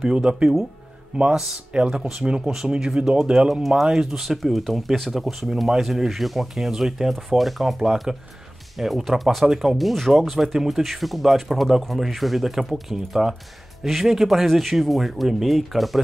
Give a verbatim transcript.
P U da P U, mas ela está consumindo o consumo individual dela mais do C P U. Então o P C está consumindo mais energia com a quinhentos e oitenta, fora que é uma placa é, ultrapassada, que em alguns jogos vai ter muita dificuldade para rodar, conforme a gente vai ver daqui a pouquinho, tá? A gente vem aqui para Resident Evil Remake, cara,